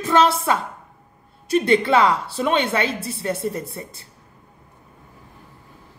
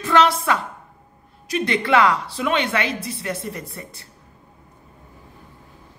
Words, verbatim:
prends ça, tu déclares, selon Ésaïe dix, verset vingt-sept.